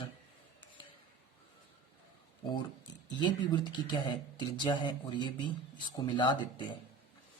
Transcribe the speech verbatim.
और ये भी वृत्त की क्या है, त्रिज्या है, और ये भी, इसको मिला देते हैं